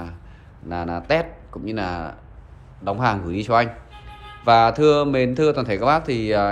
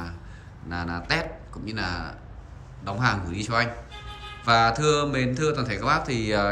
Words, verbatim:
là là test cũng như là đóng hàng gửi đi cho anh. Và thưa mến thưa toàn thể các bác thì